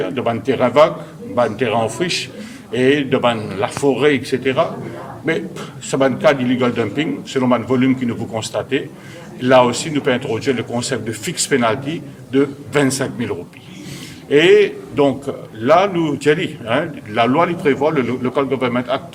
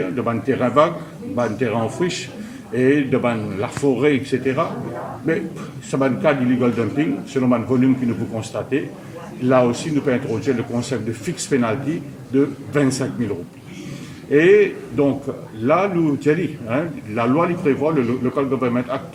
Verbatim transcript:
devant le terrain vague, devant le terrain en friche, et devant la forêt, et cetera. Mais ce cas d'illegal dumping, selon le volume que nous vous constatez, là aussi nous pouvons introduire le concept de fixed penalty de vingt-cinq mille roupies. Et donc là, nous, hein, la loi lui prévoit, le Local Government Act